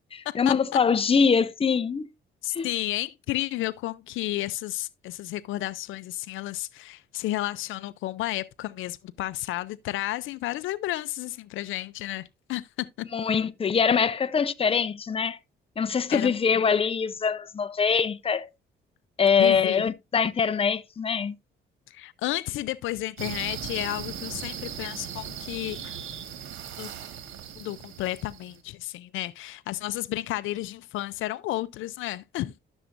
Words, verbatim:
É uma nostalgia, assim. Sim, é incrível como que essas, essas recordações, assim, elas se relacionam com uma época mesmo do passado e trazem várias lembranças, assim, pra gente, né? Muito. E era uma época tão diferente, né? Eu não sei se tu Era viveu ali os anos noventa, é, viver. antes da internet, né? Antes e depois da internet é algo que eu sempre penso como que tudo mudou completamente, assim, né? As nossas brincadeiras de infância eram outras, né?